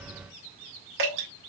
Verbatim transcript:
(no speech)